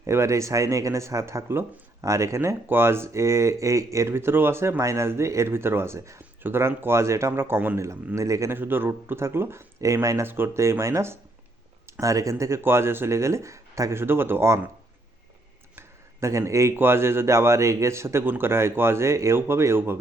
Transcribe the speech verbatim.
এবার এই সাইনে এখানে থাকলো, আর এখানে কজ এ এই এর ভিতরেও আছে, মাইনাস দিয়ে এর ভিতরেও আছে, সুতরাং কজ এটা আমরা কমন নিলাম, নিলে এখানে শুধু রুট টু থাকলো, এই মাইনাস করতে এই মাইনাস, আর এখান থেকে কজ এ চলে গেলে থাকে শুধু কত অন। দেখেন এই কজ এ যদি আবার এই এর সাথে গুণ করা হয় কজ এ এও পাবে এও পাবে,